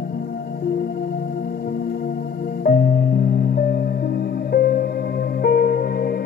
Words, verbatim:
(no speech)